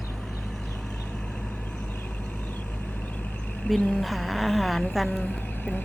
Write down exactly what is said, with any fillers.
บินหาอาหารกัน